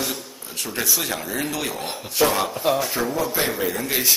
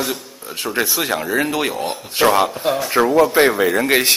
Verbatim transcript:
说这思想人人都有，是吧？只不过被伟人给